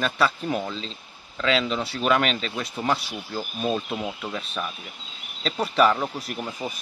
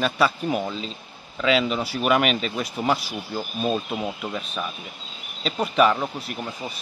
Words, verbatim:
attacchi molli rendono sicuramente questo marsupio molto molto versatile, e portarlo così come fosse